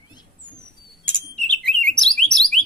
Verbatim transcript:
(no speech)